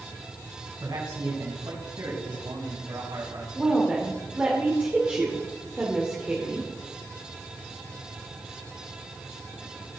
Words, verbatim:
Perhaps he had been quite curious longing for a heart heart. Well then, let me teach you, said Miss Katy.